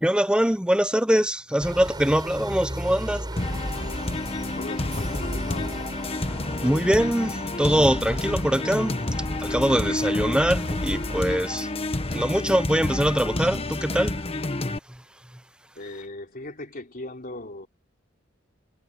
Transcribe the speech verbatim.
¿Qué onda, Juan? Buenas tardes. Hace un rato que no hablábamos. ¿Cómo andas? Muy bien, todo tranquilo por acá. Acabo de desayunar y pues no mucho. Voy a empezar a trabajar. ¿Tú qué tal? Eh, fíjate que aquí ando